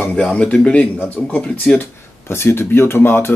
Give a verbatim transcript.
Fangen wir an mit den Belegen. Ganz unkompliziert. Passierte Biotomate.